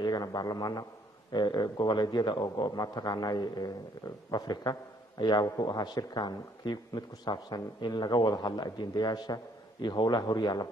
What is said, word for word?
iyagana baarlamaanka goboleedyada oo mataqaanay Afrika ayaa wuxuu ahaa shirkan kii mid ku saabsan in laga wada hadlo ajendayaasha iyo howlaha horyaala